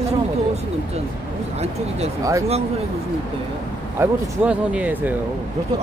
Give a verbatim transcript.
지금부터 오신 넘잖아요. 안쪽이지 않습니까? 중앙선에서 오시는 거예요. 아, 이것도 중앙선이에서요.